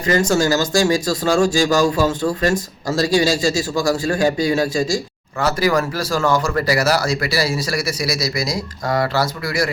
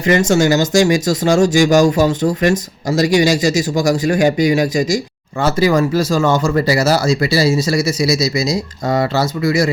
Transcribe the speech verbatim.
Friends అందరికీ నమస్తే. మీరు చూస్తున్నారు జై బాబు ఫార్మ్స్ టూ. ఫ్రెండ్స్ అందరికీ వినాయక చవితి శుభాకాంక్షలు. హ్యాపీ వినాయక చవితి. రాత్రి వన్ ప్లస్ వన్ ఆఫర్ పెట్టే కదా, అది పెట్టిన ఐదు నిమిషాలకైతే సేల్ అయితే అయిపోయినాయి. Transport video